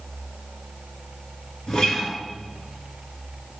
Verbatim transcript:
(no speech)